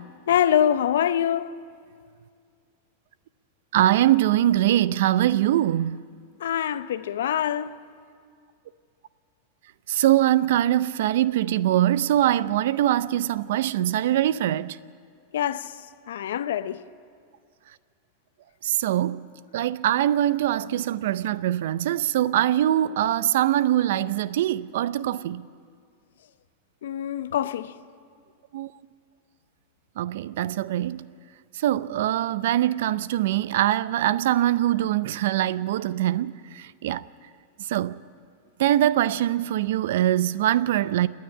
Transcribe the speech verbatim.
Hello, how are you? I am doing great. How are you? I am pretty well. So, I'm kind of very pretty bored, so I wanted to ask you some questions. Are you ready for it? Yes, I am ready. So, like, I'm going to ask you some personal preferences. So, are you uh, someone who likes the tea or the coffee? Mm, coffee. Okay, that's so great. So, uh, when it comes to me, I've, I'm someone who don't like both of them. Yeah. So, then the question for you is one per like